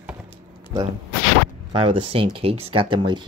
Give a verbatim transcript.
The five of the same cakes, got them right here.